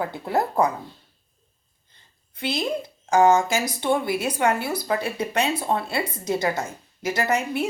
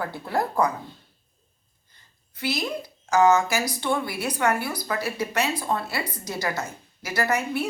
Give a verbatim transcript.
particular column. Field uh, can store various values, but it depends on its data type. Data type means